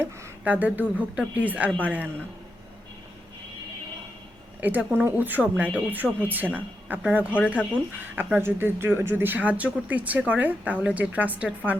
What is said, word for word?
তাদের দুর্ভোগটা প্লিজ আর বাড়ায় না। এটা কোনো উৎসব না, এটা উৎসব হচ্ছে না। আপনারা ঘরে থাকুন। আপনার যদি যদি সাহায্য করতে ইচ্ছে করে তাহলে যে ট্রাস্টেড ফান্ড